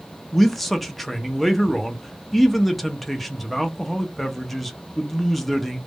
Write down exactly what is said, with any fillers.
With such a training later on, even the temptations of alcoholic beverages would lose their